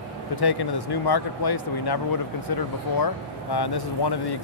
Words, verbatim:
to take into this new marketplace that we never would have considered before. Uh, and this is one of the